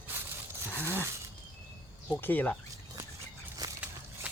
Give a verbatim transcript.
โอเคละ